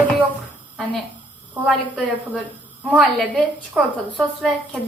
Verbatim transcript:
yok. Hani kolaylıkla yapılır. Muhallebi, çikolatalı sos ve kedi